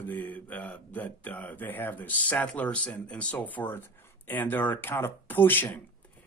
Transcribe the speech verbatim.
the uh, that uh, they have the settlers and, and so forth, and they're kind of pushing